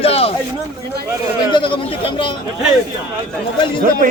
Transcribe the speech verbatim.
ಇನ್ನೊಂದು ಇನ್ನೊಂದು ಕಮರಾ ಮೊಬೈಲ್